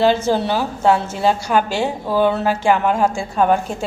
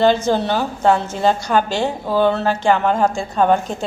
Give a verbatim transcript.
তার জন্য তানজিলা খাবে, ওর নাকি আমার হাতের খাবার খেতে